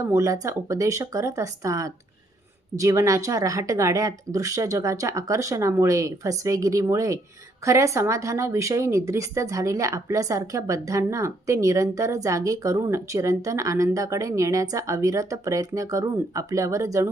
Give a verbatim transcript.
मोलाचा उपदेश करत असतात. जीवनाच्या रहाटगाड्यात दृश्य जगाच्या आकर्षणामुळे, फसवेगिरीमुळे खऱ्या समाधानाविषयी निद्रिस्त झालेल्या आपल्यासारख्या बद्धांना ते निरंतर जागे करून चिरंतन आनंदाकडे नेण्याचा अविरत प्रयत्न करून आपल्यावर जणू